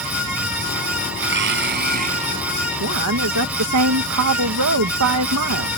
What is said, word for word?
One is up the same cobbled road five miles.